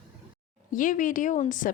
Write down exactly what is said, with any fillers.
ये वीडियो उन सब